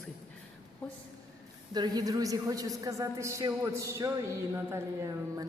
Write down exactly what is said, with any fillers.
Ось, дорогі друзі, хочу сказати ще от що, і Наталія мене